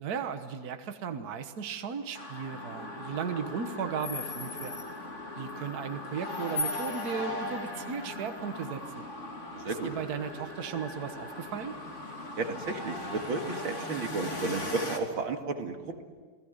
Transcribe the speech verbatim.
Naja, also die Lehrkräfte haben meistens schon Spielraum, solange die Grundvorgaben erfüllt werden. Sie können eigene Projekte oder Methoden wählen und so gezielt Schwerpunkte setzen. Sehr Ist dir gut. bei deiner Tochter schon mal sowas aufgefallen? Ja, tatsächlich. Sie wird deutlich selbstständiger und übernimmt öfter auch Verantwortung in Gruppen.